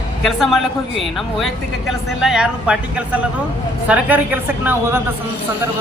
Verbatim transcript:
ಕೆಲಸ ಮಾಡ್ಲಿಕ್ಕೆ ಹೋಗಿವಿ. ನಮ್ಮ ವೈಯಕ್ತಿಕ ಕೆಲಸ ಇಲ್ಲ, ಯಾರು ಪಾರ್ಟಿ ಕೆಲಸ ಅಲ್ಲದು, ಸರ್ಕಾರಿ ಕೆಲಸಕ್ಕೆ ನಾವು ಹೋದಂಥ ಸಂದರ್ಭ